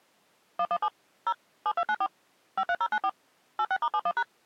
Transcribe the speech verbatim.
(no speech)